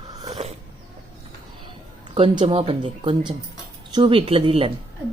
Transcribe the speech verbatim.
కొంచెం ఓపెన్ చేయి, కొంచెం చూపి ఇట్లా తీయాలని.